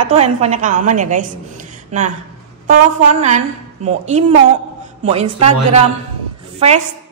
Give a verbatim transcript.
Itu handphonenya Kang Oman ya guys. Nah, teleponan, mau imo, mau Instagram, Face